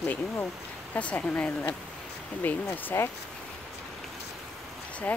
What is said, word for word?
biển luôn. Khách sạn này là cái biển là sát sát